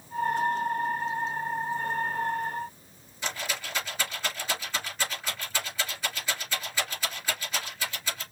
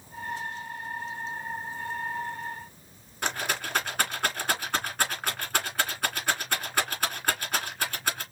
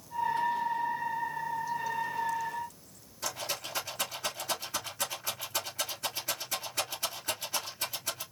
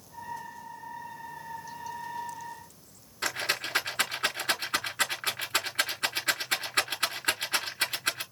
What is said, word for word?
(no speech)